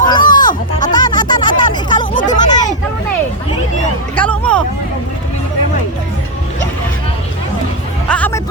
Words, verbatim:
Ah, atan, atan, atan. Ikalo mo di mana eh? Ikalo mo. Ah, may